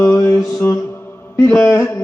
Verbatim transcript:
Uysun bilen